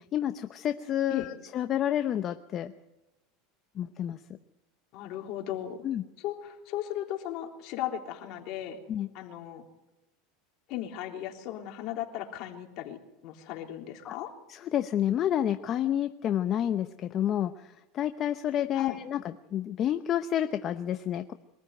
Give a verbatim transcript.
今直接ええ。調べられるんだって思ってます。なるほど。うん。そうそうすると、その調べた花で、ね。あの、手に入りやすそうな花だったら買いに行ったりもされるんですあ、か？そうですね。まだね、買いに行ってもないんですけども、だいたいそれではい。なんか、ん、勉強してるって感じですね。こ